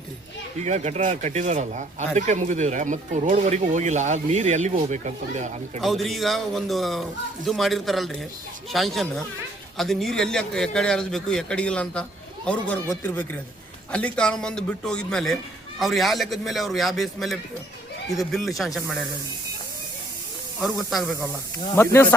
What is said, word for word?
ಈಗ ಗಟ್ರ ಕಟ್ಟಿದಾರಲ್ಲ ಅದಕ್ಕೆ ಮುಗಿದಿದ್ರೆ ಮತ್ತೆ ರೋಡ್ ವರೆಗೂ ಹೋಗಿಲ್ಲ, ಆ ನೀರು ಎಲ್ಲಿಗೂ ಹೋಗ್ಬೇಕಂತಂದು ಅನ್ಕೊಂಡು. ಹೌದ್ರಿ, ಈಗ ಒಂದು ಇದು ಮಾಡಿರ್ತಾರಲ್ರಿ ಶಾಂಕ್ಷನ್, ಅದು ನೀರು ಎಲ್ಲಿ ಎಕಡೆ ಹರಿಸ್ಬೇಕು ಎಕಡೆ ಇಲ್ಲ ಅಂತ ಅವ್ರಿಗೆ ಗೊತ್ತಿರ್ಬೇಕ್ರಿ. ಅದು ಅಲ್ಲಿಗೆ ತಗೊಂಬಂದು ಬಿಟ್ಟು ಹೋಗಿದ್ಮೇಲೆ ಅವ್ರು ಯಾವ ಲೆಕ್ಕದ ಮೇಲೆ ಅವ್ರು ಯಾವ ಬೇಸ್ ಮೇಲೆ ಇದು ಬಿಲ್ ಶಾಂಕ್ಷನ್ ಮಾಡ್ಯಾರ ಅವ್ರಿಗೆ ಗೊತ್ತಾಗಬೇಕಲ್ಲ.